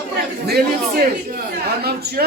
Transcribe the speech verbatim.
Не ліпси, а навчай.